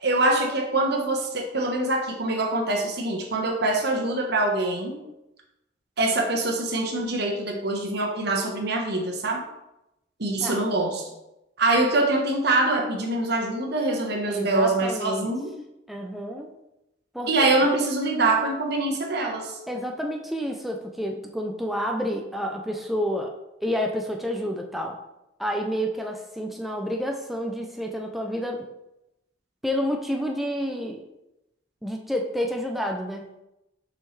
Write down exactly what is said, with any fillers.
Eu acho que é quando você, pelo menos aqui comigo acontece o seguinte, quando eu peço ajuda pra alguém, essa pessoa se sente no direito depois de vir opinar sobre minha vida, sabe? E isso eu não gosto. Aí o que eu tenho tentado é pedir menos ajuda, resolver meus B Os mais sozinho. Uhum. Porque... E aí eu não preciso lidar com a inconveniência delas. É exatamente isso, porque quando tu abre a, a pessoa e aí a pessoa te ajuda, tal, aí meio que ela se sente na obrigação de se meter na tua vida pelo motivo de, de te, ter te ajudado, né?